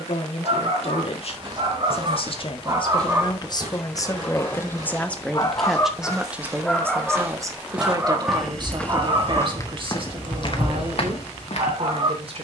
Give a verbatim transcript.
going into your dotage, said Missus Jenkins, for the amount of scorn so great that it exasperated Ketch as much as the words themselves. Would you identify yourself with the affairs so persistently and violently?